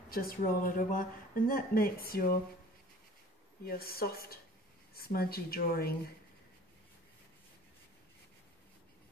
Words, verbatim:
just roll it a while, and that makes your your soft smudgy drawing